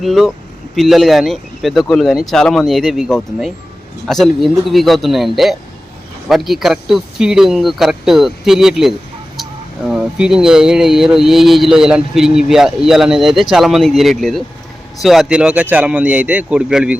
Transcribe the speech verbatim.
ఇల్లు పిల్లలు కానీ పెద్ద కోళ్ళు కానీ చాలామంది అయితే వీక్ అవుతున్నాయి. అసలు ఎందుకు వీక్ అవుతున్నాయంటే వాటికి కరెక్ట్ ఫీడింగ్ కరెక్ట్ తెలియట్లేదు. ఫీడింగ్ ఏ ఏ ఏజ్లో ఎలాంటి ఫీడింగ్ ఇవ్వ ఇవ్వాలనేది అయితే చాలామందికి తెలియట్లేదు. సో అది తెలియక చాలామంది అయితే కోడి పిల్లలు వీక్